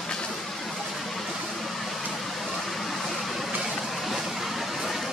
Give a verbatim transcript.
(no speech)